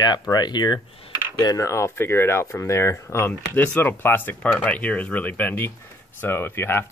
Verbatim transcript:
gap right here, then I'll figure it out from there. Um, this little plastic part right here is really bendy, so if you have